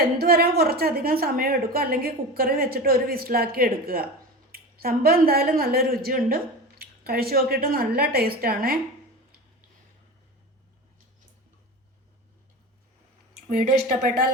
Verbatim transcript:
എന്ത് വരാൻ കുറച്ചധികം സമയം എടുക്കും, അല്ലെങ്കിൽ കുക്കറിൽ വെച്ചിട്ട് ഒരു വിസിലാക്കി എടുക്കുക. സംഭവം എന്തായാലും നല്ല രുചിയുണ്ട്. കഴിച്ചു നോക്കിയിട്ട് നല്ല ടേസ്റ്റാണേ. വീഡിയോ ഇഷ്ടപ്പെട്ടാൽ